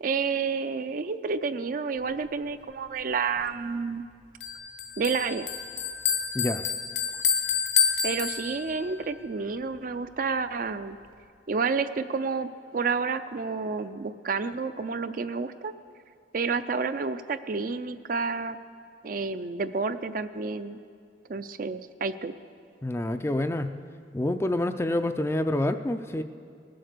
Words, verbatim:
Eh, es entretenido, igual depende como de la mm, del área. Ya. Pero sí es entretenido, me gusta. Igual estoy como por ahora como buscando como lo que me gusta, pero hasta ahora me gusta clínica, eh, deporte también. Entonces, ahí estoy. Nada, qué buena. Uh, por lo menos tener la oportunidad de probar, pues, sí.